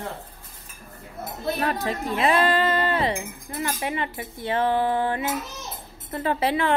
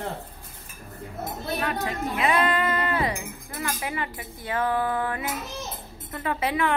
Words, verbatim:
nó thật gì hết nó nó bé nó thật gì nè nó bé nó